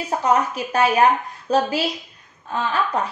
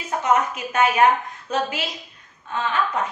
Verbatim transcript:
sekolah kita yang lebih uh, apa